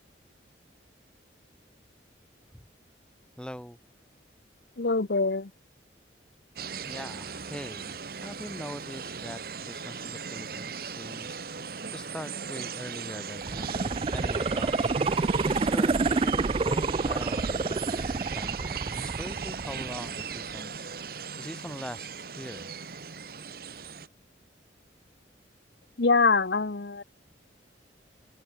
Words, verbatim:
Hello. Hello there. Yeah. Hey, have you noticed that Christmas in the Philippines seems to start way earlier than any anywhere else? I swear, during carols and decorations, it's crazy how long the season the season lasts here. Yeah, uh,